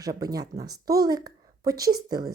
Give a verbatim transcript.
жабенят на столик, почистили